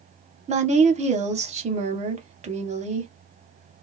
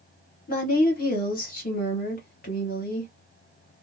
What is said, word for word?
"My native hills," she murmured, dreamily.